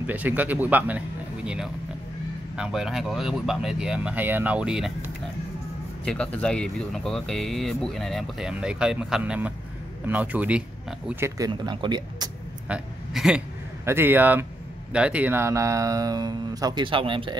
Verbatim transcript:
vệ sinh các cái bụi bặm này này, quý vị nhìn nào. Hàng về nó hay có các cái bụi bặm này thì em hay lau đi này. Đấy. Trên các cái dây thì ví dụ nó có các cái bụi này em có thể em lấy khay khăn em em lau chùi đi. Úi chết kênh đang có điện. Đấy. Đấy thì đấy thì là, là sau khi xong là em sẽ